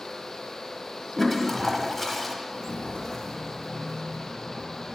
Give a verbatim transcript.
(no speech)